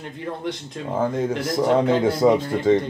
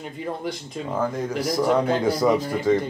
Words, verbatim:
If you don't listen to me, I need a, I need a substitute.